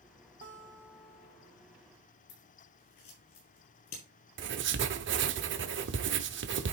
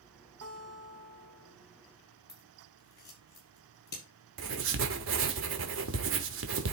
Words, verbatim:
(no speech)